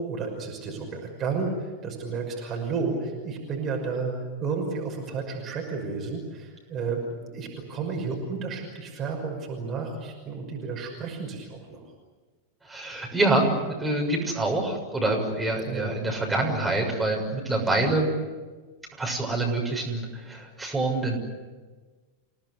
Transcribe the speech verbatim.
Oder ist es dir sogar ergangen, dass du merkst: „Hallo, ich bin ja da irgendwie auf'm falschen Track gewesen. Äh, ich bekomme hier unterschiedlich Färbung von Nachrichten und die widersprechen sich auch noch.“ Ja, äh, gibt's auch oder eher in der in der Vergangenheit, weil mittlerweile, was so alle möglichen Formen